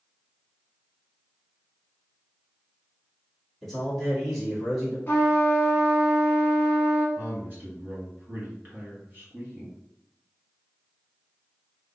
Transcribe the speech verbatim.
It's all dead easy if Rosie d Mom must have grown pretty tired of squeaking.